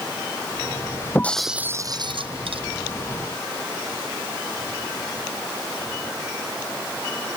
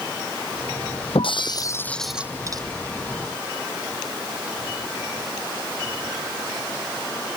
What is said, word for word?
(no speech)